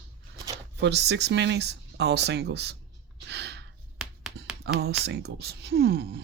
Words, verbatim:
For the six minis, all singles. All singles. Hmm.